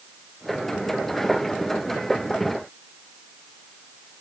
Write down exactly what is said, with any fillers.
(no speech)